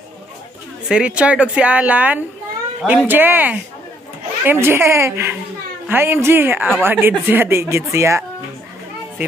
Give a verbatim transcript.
Si Richard o si Alan. M J. M J. Hi M J. Awagid siya, di gid siya.